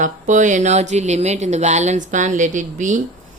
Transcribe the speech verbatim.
upper energy limit in the valence band, let it be